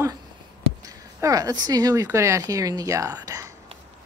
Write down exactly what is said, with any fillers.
Alright, let's see who we've got out here in the yard.